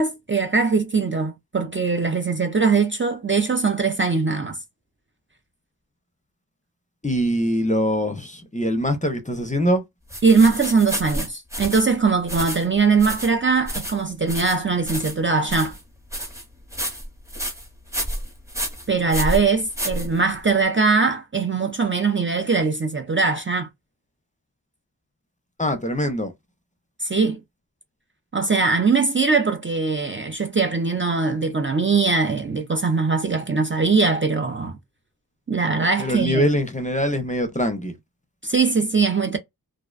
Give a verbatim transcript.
Eh, acá es distinto, porque las licenciaturas de hecho, de hecho son tres años nada más. ¿Y los y el máster que estás haciendo? Y el máster son dos años. Entonces, como que cuando terminan el máster acá, es como si terminaras una licenciatura allá. Pero a la vez, el máster de acá es mucho menos nivel que la licenciatura allá. Ah, tremendo. Sí. O sea, a mí me sirve porque yo estoy aprendiendo de economía, de, de cosas más básicas que no sabía, pero la verdad es Pero el nivel que en general es medio tranqui. sí, sí, sí, es muy...